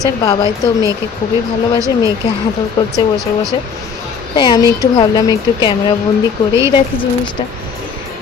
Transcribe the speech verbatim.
বাবাই তো মেয়েকে খুবই ভালোবাসে, মেয়েকে আদর করছে বসে বসে, তাই আমি একটু ভাবলাম একটু ক্যামেরা বন্দি করেই রাখি জিনিসটা।